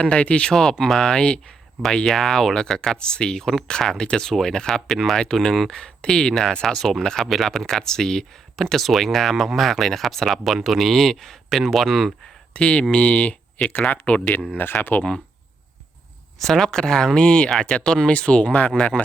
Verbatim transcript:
ท่านใดที่ชอบไม้ใบยาวแล้วก็กัดสีค่อนข้างที่จะสวยนะครับเป็นไม้ตัวหนึ่งที่น่าสะสมนะครับเวลาเป็นกัดสีมันจะสวยงามมากๆเลยนะครับสำหรับบอลตัวนี้เป็นบอลที่มีเอกลักษณ์โดดเด่นนะครับผมสำหรับกระถางนี่อาจจะต้นไม่สูงมากนักนะ